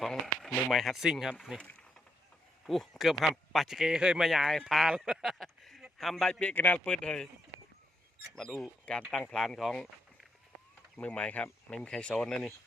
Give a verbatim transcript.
ของมือใหม่ฮัตซิ่งครับนี่อู้เกือบทำปาจิเกเฮ้ยมาใหญ่พาทำได้เปียกกระนาลปืดเลยมาดูการตั้งพลานของมือใหม่ครับไม่มีใครโซนนะนี่